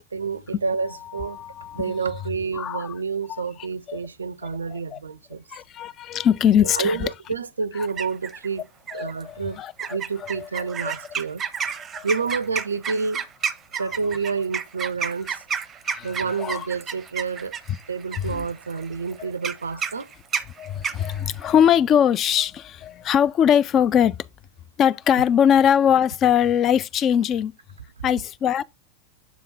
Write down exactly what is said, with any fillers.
In Italy's Fort Renoir is a new Southeast Asian culinary adventures. Okay, let's I start. was just thinking about the trip, uh, trip we took to Italy last year. Remember that little trattoria in Florence, the one with the checkered tablecloths and the incredible pasta? Oh my gosh, how could I forget? That carbonara was uh, life changing. I swear.